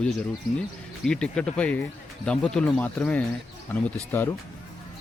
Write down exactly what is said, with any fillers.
పూజ జరుగుతుంది. ఈ టిక్కెట్పై దంపతులను మాత్రమే అనుమతిస్తారు.